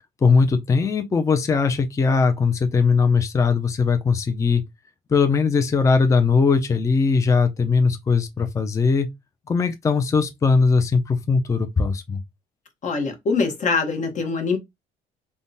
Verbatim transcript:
Por muito tempo ou você acha que, ah, quando você terminar o mestrado você vai conseguir pelo menos esse horário da noite ali, já ter menos coisas para fazer? Como é que estão os seus planos, assim, para o futuro próximo? Olha, o mestrado ainda tem um ano e